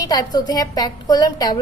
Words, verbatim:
types होते हैं packed kolam tablet